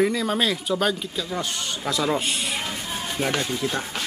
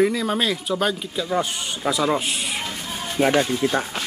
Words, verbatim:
Ini mami, cobain KitKat Ros, rasa ros. Nggak ada di kita.